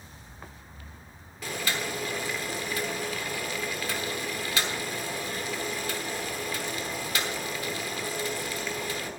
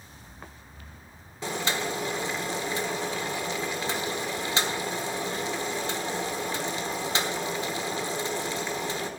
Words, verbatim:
(no speech)